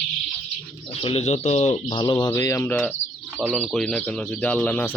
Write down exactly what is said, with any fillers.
আসলে যত ভালোভাবেই আমরা পালন করি না কেন, যদি আল্লাহ না